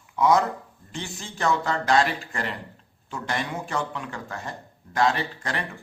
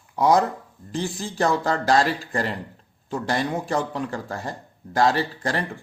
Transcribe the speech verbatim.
और डीसी क्या होता है, डायरेक्ट करंट। तो डायनेमो क्या उत्पन्न करता है, डायरेक्ट करंट